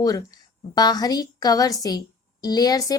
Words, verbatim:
और बाहरी कवर से लेयर से